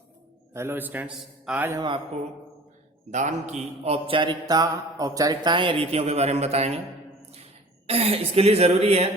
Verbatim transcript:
Hello students, आज हम आपको दान की औपचारिकता औपचारिकताएं या रीतियों के बारे में बताएंगे। इसके लिए ज़रूरी है